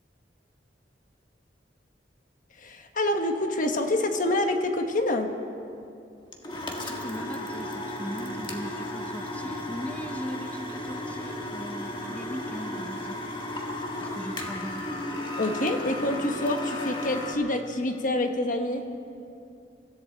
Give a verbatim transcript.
Alors du coup, tu es sortie cette semaine avec tes copines? Alors pas très cette semaine, je ne suis pas sortie, mais j'ai l'habitude de sortir euh, les week-ends on va dire, parce que je travaille. Ok. Et quand tu sors, tu fais quel type d'activité avec tes amis?